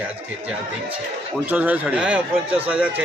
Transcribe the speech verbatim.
আজকে যা দিচ্ছে পঞ্চাশ হাজার ছাড়ি, হ্যাঁ পঞ্চাশ হাজার